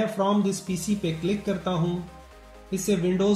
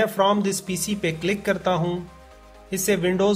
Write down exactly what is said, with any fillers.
from this PC पे click करता हूँ, इससे विंडोज